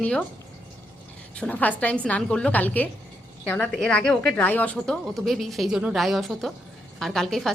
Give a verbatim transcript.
নিও। সোনা first time স্নান করলো কালকে, কেননা এর আগে ওকে ড্রাই ওয়াশ হতো, ও তো বেবি, সেই জন্য ড্রাই ওয়াশ হতো, আর কালকেই